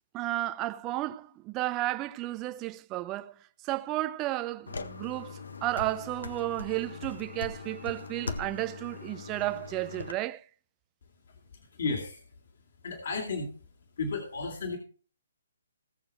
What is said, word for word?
uh, are found, the habit loses its power. Support uh, groups are also uh, helps to because people feel understood instead of judged, right? Yes. And I think people also need